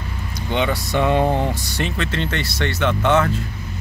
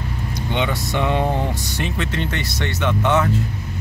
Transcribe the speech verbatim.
Agora são cinco e trinta e seis da tarde.